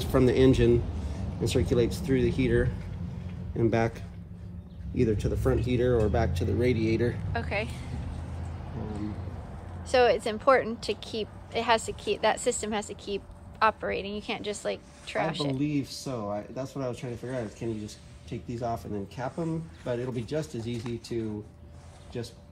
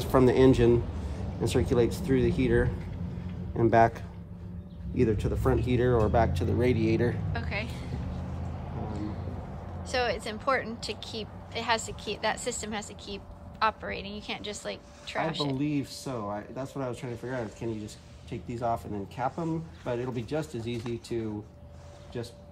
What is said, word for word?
from the engine and circulates through the heater and back either to the front heater or back to the radiator. Okay. Um, so it's important to keep, it has to keep, that system has to keep operating. You can't just like trash it. I believe it. so. I, that's what I was trying to figure out. Can you just take these off and then cap them? But it'll be just as easy to just